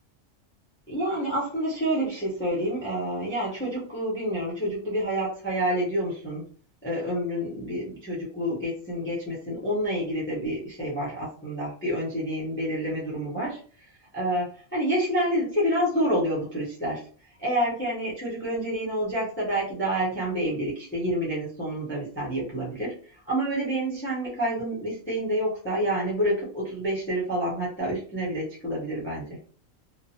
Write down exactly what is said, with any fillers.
Yani aslında şöyle bir şey söyleyeyim. Eee, yani çocukluğu bilmiyorum. Çocuklu bir hayat hayal ediyor musun? Eee, ömrün bir çocukluğu geçsin geçmesin. Onunla ilgili de bir şey var aslında. Bir önceliğin belirleme durumu var. Eee, hani yaş ilerledikçe biraz zor oluyor bu tür işler. Eğer ki hani çocuk önceliğin olacaksa belki daha erken bir evlilik işte yirmilerin sonunda misal yapılabilir. Ama öyle bir endişen ve kaygın isteğin de yoksa yani bırakıp otuz beşleri falan hatta üstüne bile çıkılabilir bence.